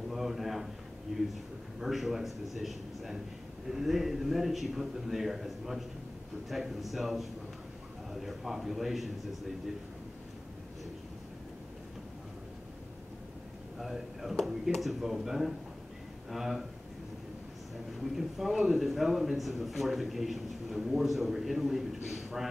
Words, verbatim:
below now used for commercial expositions, and they, the Medici put them there as much to protect themselves from uh, their populations as they did from invasion. Uh, uh, we get to Vauban. Uh, we can follow the developments of the fortifications from the wars over Italy between France